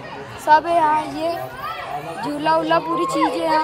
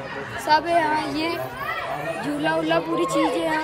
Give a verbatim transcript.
सब है यहाँ, ये झूला उला पूरी चीज़ें हैं।